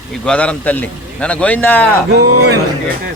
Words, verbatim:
ఈ గోదావరి తల్లి నన్ను గోయిందా.